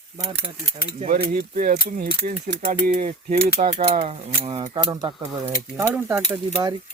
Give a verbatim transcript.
बरं ही पे तुम्ही ही पेन्सिल काढी ठेविता का काढून टाकता? बरं काढून टाकता ती बारीक